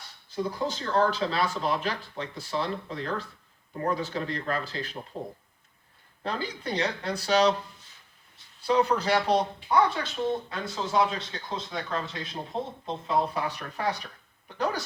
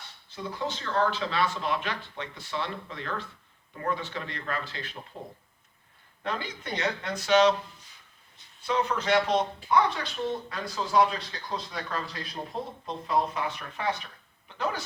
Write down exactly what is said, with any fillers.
So the closer you are to a massive object, like the sun or the earth, the more there's going to be a gravitational pull. Now, neat thing is, and so, so for example, objects will, and so as objects get closer to that gravitational pull, they'll fall faster and faster. But notice